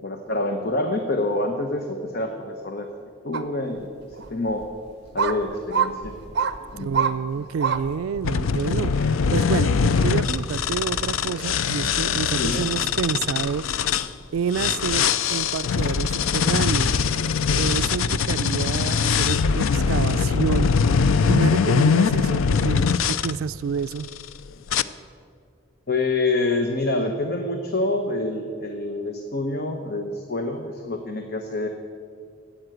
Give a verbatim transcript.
para, para aventurarme, pero antes de eso pues era profesor de arquitectura y sí tengo algo de experiencia. Oh, qué bien, bueno, pues bueno, voy a preguntarte otra cosa, y es que nosotros hemos pensado en hacer un parqueadero subterráneo. Eso implicaría hacer excavación. ¿Qué piensas tú de eso? Pues mira, depende mucho del, del estudio del suelo, eso lo tiene que hacer